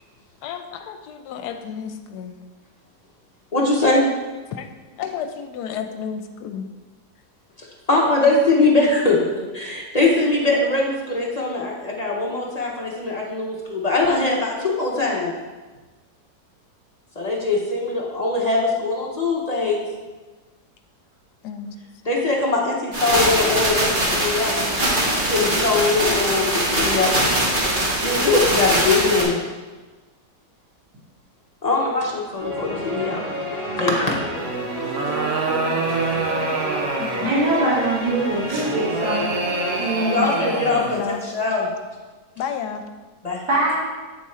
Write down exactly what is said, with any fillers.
I, I thought you were doing afternoon school. What you say? I thought you were doing afternoon school. Uh-uh, they sent me back. They sent me back to regular school. They told me I, I got one more time before they sent me to afternoon school. But I only had about two more times. So they just sent me to only have a school on Tuesdays. Mm. They said, come my auntie told me to show you know, this is got to be. I don't know my shit for me for you to me out. Thank you. Bye, y'all. Bye. Bye.